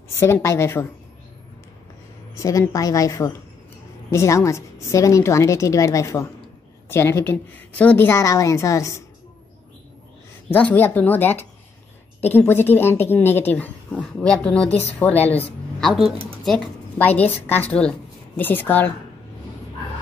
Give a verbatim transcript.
seven pi by four. seven pi by four. This is how much? seven into one hundred eighty divided by four. three hundred fifteen. So these are our answers. Just we have to know that taking positive and taking negative, we have to know these four values. How to check? By this cast rule. This is called